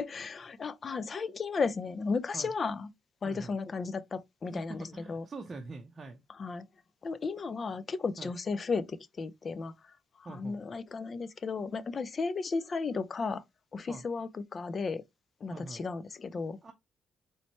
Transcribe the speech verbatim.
ああ、最近はですね、昔は割とそんな感じだったみたいなんですけど。そうですよね。はい。はい。でも今は結構女性増えてきていて、はい、まあ、半分はいかないですけど、まあ、やっぱり整備士サイドか、オフィスワークかで、また違うんですけど、